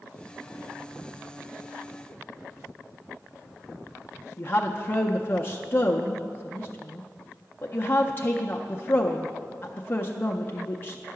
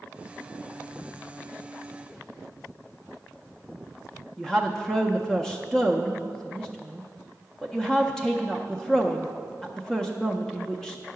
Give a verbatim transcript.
You haven't thrown the first stone, said Mister Mole, but you have taken up the throwing at the first moment in which